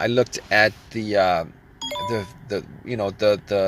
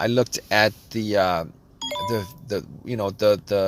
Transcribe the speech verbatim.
I looked at the uh, the the you know the the